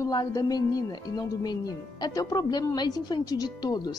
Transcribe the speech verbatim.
do lado da menina e não do menino. É até o problema mais infantil de todos.